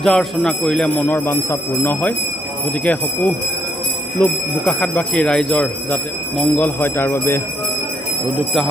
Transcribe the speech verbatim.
পূজা অৰ্চনা কৰিলে মনৰ বাঞ্ছা পূৰ্ণ হয় গতিকে সকলো বোকাখাতবাসী ৰাইজৰ যাতে মংগল হয় তাৰ বাবে উদ্যোক্তা